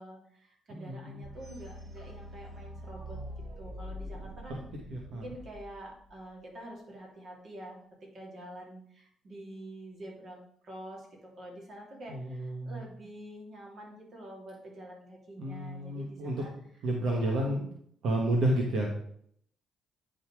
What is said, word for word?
kendaraannya tuh nggak nggak yang kayak main serobot gitu. Kalau di Jakarta kan Tertib ya, Kak? mungkin kayak, eee, kita harus berhati-hati ya ketika jalan di zebra cross gitu. Kalau di sana tuh kayak Oh. lebih nyaman gitu loh buat pejalan kakinya. Jadi Mmm, di sana untuk nyebrang jalan, eee, mudah gitu ya?